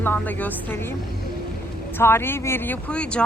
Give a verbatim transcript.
Bundan da göstereyim. Tarihi bir yapı,